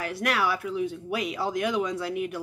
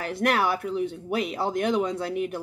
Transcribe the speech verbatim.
Now after losing weight. All the other ones I need to